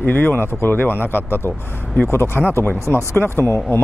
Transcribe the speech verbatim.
いるようなところではなかったということかなと思います。まあ、少なくとも